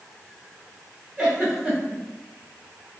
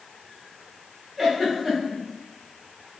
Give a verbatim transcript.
(no speech)